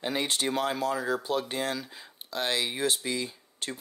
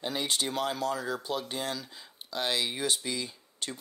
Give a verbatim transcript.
an H D M I monitor plugged in, a U S B